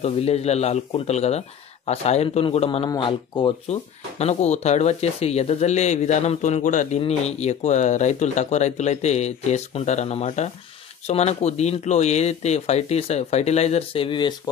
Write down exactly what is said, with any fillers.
So విలేజ్లలో అలుక్కుంటారు కదా, ఆ సాయంతో కూడా మనము అలుక్కోవచ్చు. మనకు థర్డ్ వచ్చేసి ఎదజల్లే విధానంతో కూడా దీన్ని ఎక్కువ రైతులు తక్కువ రైతులు అయితే చేసుకుంటారన్నమాట. సో మనకు దీంట్లో ఏదైతే ఫైటీ ఫర్టిలైజర్స్ ఏవి వేసుకో